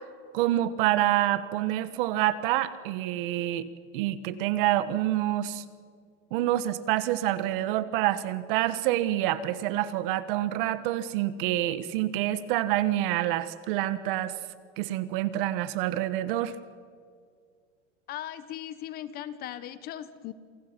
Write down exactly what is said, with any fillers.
como para poner fogata eh, y que tenga unos, unos espacios alrededor para sentarse y apreciar la fogata un rato sin que, sin que ésta dañe a las plantas que se encuentran a su alrededor. Ay, sí, sí, me encanta. De hecho,